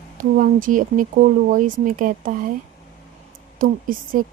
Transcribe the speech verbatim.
तो वांग जी अपने cold voice में कहता है, तुम इससे